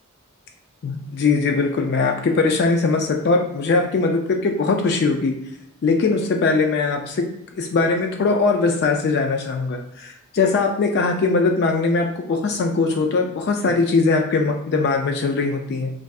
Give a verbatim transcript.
जी, जी, बिल्कुल, मैं आपकी परेशानी समझ सकता हूँ और मुझे आपकी मदद करके बहुत खुशी होगी। लेकिन उससे पहले मैं आपसे इस बारे में थोड़ा और विस्तार से जानना चाहूँगा। जैसा आपने कहा कि मदद माँगने में आपको बहुत संकोच होता है और बहुत सारी चीज़ें आपके म दिमाग में चल रही होती हैं।